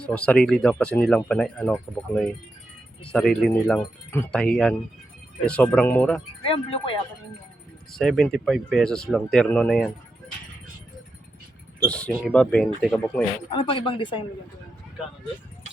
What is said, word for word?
So sarili daw kasi nilang panay, ano, kabuknoy, sarili nilang tahian. Eh, sobrang mura. seventy-five pesos lang, terno na yan. Tapos yung iba, twenty kabuknoy. Ano pang ibang design mo dyan?